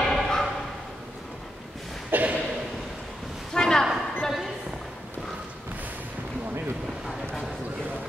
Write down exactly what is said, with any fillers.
Timeout. Judges.